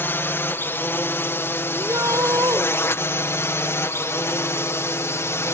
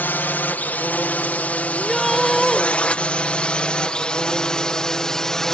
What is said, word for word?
No!